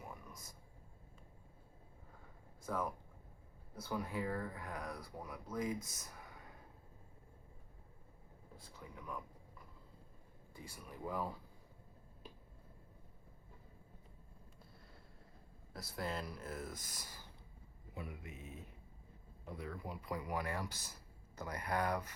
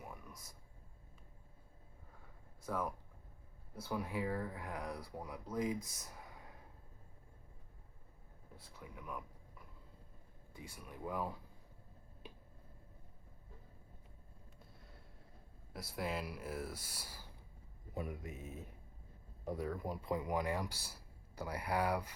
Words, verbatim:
ones. So this one here has walnut blades. Just cleaned them up decently well. This fan is one of the other one point one amps that I have.